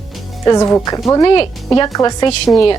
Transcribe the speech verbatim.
звуки. Вони як класичні